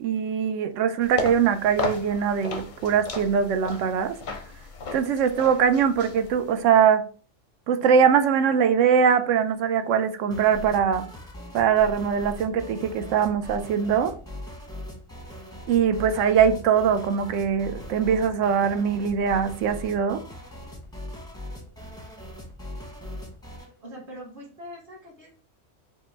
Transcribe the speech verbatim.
y resulta que hay una calle llena de puras tiendas de lámparas. Entonces estuvo cañón porque tú, o sea, pues traía más o menos la idea, pero no sabía cuáles comprar para, para la remodelación que te dije que estábamos haciendo. Y pues ahí hay todo, como que te empiezas a dar mil ideas, ¿sí ha sido? O sea, pero fuiste a esa calle